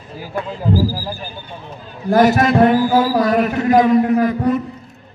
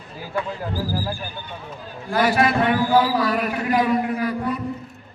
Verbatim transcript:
last time Maharashtra K Nagpur